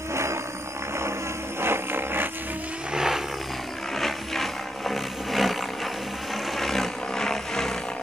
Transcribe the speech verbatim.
(no speech)